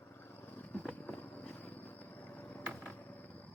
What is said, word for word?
(no speech)